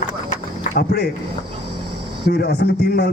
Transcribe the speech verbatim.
అప్పుడే మీరు అసలు తీర్మానం